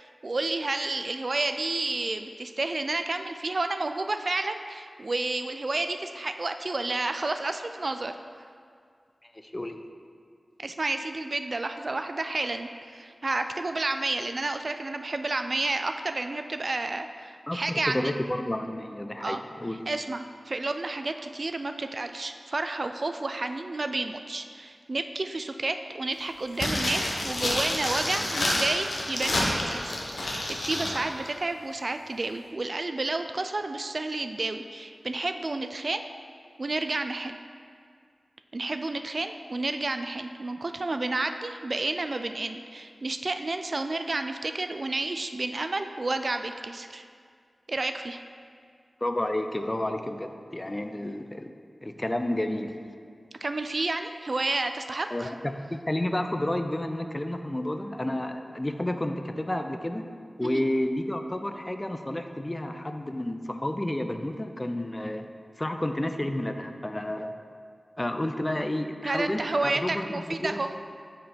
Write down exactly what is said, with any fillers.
وقُل لي هل الهواية دي بتستاهل إن أنا أكمّل فيها وأنا موهوبة فعلًا و والهواية دي تستحق وقتي والّا خلاص أصرف نظر؟ ماشي قولي. اسمع يا سيدي البيت ده لحظة واحدة حالًا، هاكتبه بالعامية لإن أنا قُلت لك إن أنا باحب العامية أكتر لإن هي بتبقى أنا كنت حاجة عندي. جرّبت برضه عامية دي آه، حقيقة، قولي. اسمع في قلوبنا حاجات كتير ما بتتقالش، فرحة وخوف وحنين ما بيموتش، نبكي في سُكات ونضحك قدّام الناس وجوانا وجع مش دايب يبان في الكاس، الطيبة ساعات بتتعب وساعات تداوي، والقلب لو اتكسر مش سهل يتداوي، بنحب ونتخان ونرجع نحن، بنحب ونتخان ونرجع نحن، ومن كتر ما بنعدّي بقينا ما بنئن، نشتاق ننسى ونرجع نفتكر ونعيش بين أمل ووجع بيتكسر، إيه رأيك فيها؟ برافو عليكِ، برافو عليكِ بجد، يعني ال ال الكلام جميل. أكمّل فيه يعني؟ هواية تستحق؟ آآ طب خلّيني بقى آخُد رأيِك بما إننا اتكلّمنا في الموضوع ده، أنا دي حاجة كنت كاتبها قبل كده، اهم. ودي تعتبر حاجة أنا صالحت بيها حد من صحابي، هي بنوتة كان بصراحة كنت ناسي عيد ميلادها، ف فقُلت بقى إيه، لا ده أنت حاولت هوايتك أطلبها مفيدة أهو.